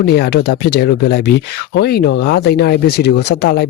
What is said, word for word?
နေရာအတွက်သာဖြစ်တယ်လို့ပြောလိုက်ပြီးအုံးအိမ်တော်ကသိန်းနာရီပစ္စည်းတွေကိုဆက်တလိုက်